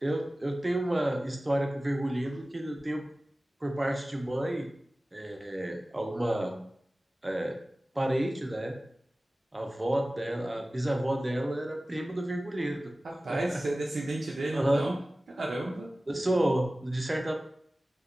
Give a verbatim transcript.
Eu, eu tenho uma história com Virgulino que eu tenho, por parte de mãe, é, alguma é, parente, né? A avó dela, a bisavó dela era prima do Virgulino. Rapaz, você é descendente dele, Aham. então? Caramba! Eu sou, de certa